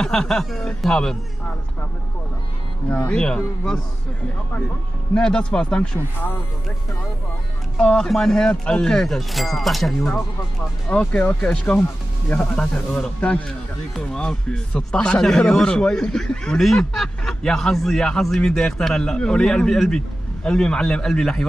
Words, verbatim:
habe. Alles klar, mit Vorlauf. Ja. ja. Was? Ne, das war's, Dankeschön. Also, sechzehn Euro. Ach, mein Herz, okay. ستاشر يورو. Okay, okay, ich komm. Ja. ستاشر Euro. Danke. ستاشر يورو شوي. ولي يا حظي يا حظي مين بده يختار هلا. ولي قلبي قلبي قلبي معلم قلبي لحي.